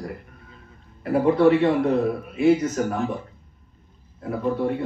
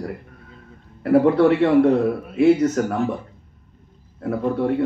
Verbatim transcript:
என்னை பொறுத்த வரைக்கும் வந்து ஏஜ் இஸ் எ நம்பர். என்னை பொறுத்த வரைக்கும்